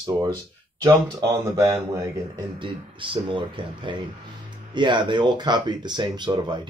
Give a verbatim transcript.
stores jumped on the bandwagon and did similar campaign. Yeah, they all copied the same sort of idea.